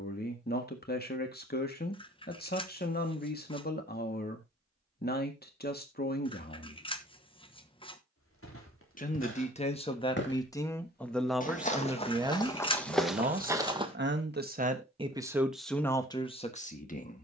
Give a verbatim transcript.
Surely not a pleasure excursion at such an unreasonable hour, night just drawing down. Then the details of that meeting of the lovers under the elm were lost, and the sad episode soon after succeeding.